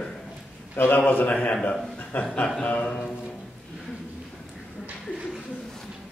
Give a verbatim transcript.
No, that wasn't a hand up.